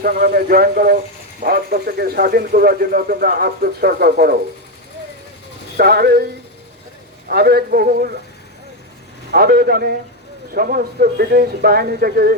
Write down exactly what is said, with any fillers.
সংগ্রামে জয়েন করো, ভারতবর্ষকে স্বাধীন করার জন্য তোমরা আত্মোৎসর্গ করো। তার এই আবেগবহুল আবেদনে সমস্ত ব্রিটিশ বাহিনী থেকে